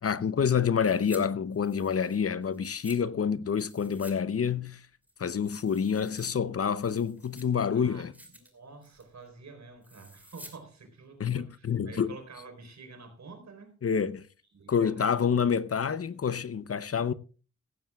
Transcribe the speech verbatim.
Ah, com coisa lá de malharia, lá com cone de malharia, era uma bexiga, cone, dois cones de malharia, fazia um furinho, a hora que você soprava, fazia um puta de um barulho, Ah, velho. nossa, fazia mesmo, cara. Nossa, que loucura. Aí colocava a bexiga na ponta, né? É, E cortava um na metade, encoxa- encaixava um